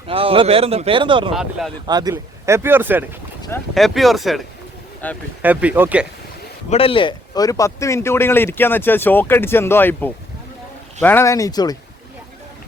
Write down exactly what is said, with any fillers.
നിങ്ങളെ പേരെന്താ പേരെന്താ പറഞ്ഞു? Adil. Happy or sad? Happy or sad? Happy. Okay. ഇവിടെ അല്ലേ ഒരു പത്ത് മിനിറ്റ് കൂടി നിങ്ങൾ ഇരിക്കാന്ന് വെച്ചാൽ ഷോക്ക് അടിച്ച് എന്തോ ആയിപ്പോവും. വേണം വേണം നീച്ചോളി.